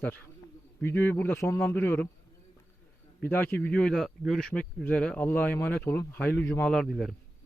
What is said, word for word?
arkadaşlar. Videoyu burada sonlandırıyorum. Bir dahaki videoda görüşmek üzere. Allah'a emanet olun. Hayırlı cumalar dilerim.